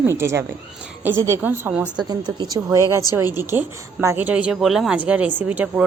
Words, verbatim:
মিটে যাবে। এই যে দেখুন সমস্ত কিন্তু কিছু হয়ে গেছে ওই দিকে। বাকিটা ওই যে বললাম আজকের রেসিপিটা পুরো